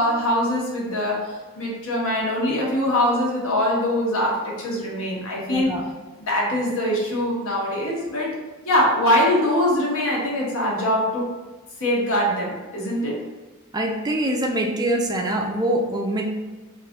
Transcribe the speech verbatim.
uh, houses with the mid-term and only a few houses with all those architectures remain. I feel Yeah. that is the issue nowadays. But yeah, while those remain, I think it's our job to safeguard them, isn't it? I think it's a material sana wo